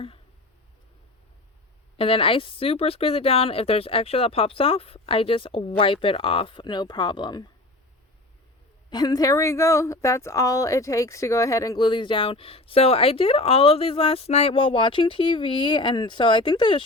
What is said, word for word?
And then I super squeeze it down. If there's extra that pops off, I just wipe it off, no problem. And there we go. That's all it takes to go ahead and glue these down. So I did all of these last night while watching T V. And so I think the